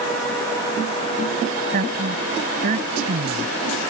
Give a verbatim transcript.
Chapter thirteen.